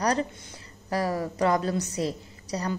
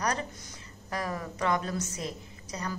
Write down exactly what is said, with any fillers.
हर problem से, चाहे हम